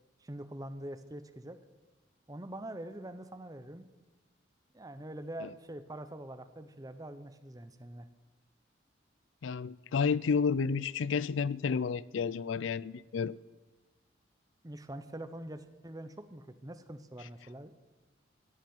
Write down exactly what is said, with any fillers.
Şimdi kullandığı eskiye çıkacak. Onu bana verir, ben de sana veririm. Yani öyle de şey parasal olarak da bir şeyler de anlaşırız yani seninle. Yani gayet iyi olur benim için. Çünkü gerçekten bir telefona ihtiyacım var yani bilmiyorum. Şu anki telefonun gerçekten çok mu kötü? Ne sıkıntısı var mesela?